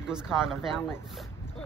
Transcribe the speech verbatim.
It was called a balance.